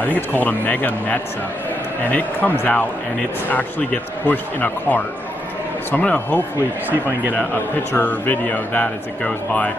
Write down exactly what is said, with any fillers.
I think it's called a Mega Netza, and it comes out and it actually gets pushed in a cart. So I'm going to hopefully see if I can get a, a picture or video of that as it goes by.